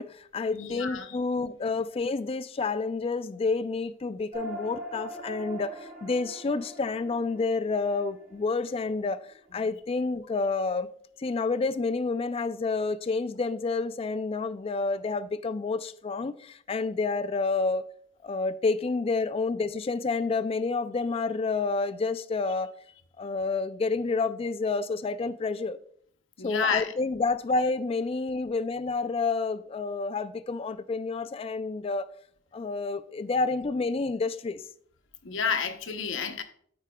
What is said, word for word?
I think Yeah. to uh, face these challenges, they need to become more tough, and uh, they should stand on their uh, words. And uh, I think, uh, see, nowadays many women has uh, changed themselves, and now uh, they have become more strong, and they are uh, uh, taking their own decisions, and uh, many of them are uh, just uh, uh, getting rid of this uh, societal pressure. So I Yeah. think that's why many women are uh, uh, have become entrepreneurs, and uh, uh, they are into many industries. Yeah, actually, and